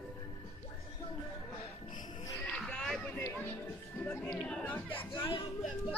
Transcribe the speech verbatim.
That guy when they fucking knocked that guy off that